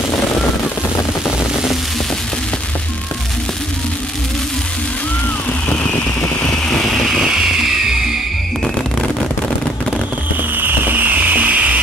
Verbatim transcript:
(no speech)